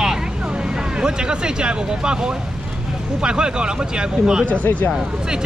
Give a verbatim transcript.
我食个细只的无五百块，五百块够人，我食的无。你无要食细只的？